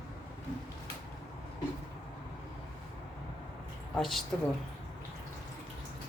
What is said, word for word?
Açtı bu.